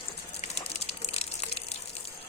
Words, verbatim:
(no speech)